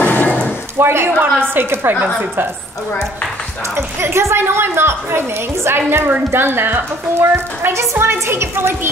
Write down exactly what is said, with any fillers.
Why okay, do you uh-uh. want to take a pregnancy uh-uh. test? Okay. Because I know I'm not pregnant, because I've never done that before. I just want to take it for like the